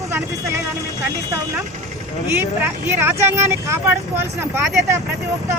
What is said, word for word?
కనిపిస్తలేదని మేము ఖండిస్తా ఉన్నాం. ఈ ఈ రాజ్యాంగాన్ని కాపాడుకోవాల్సిన బాధ్యత ప్రతి ఒక్క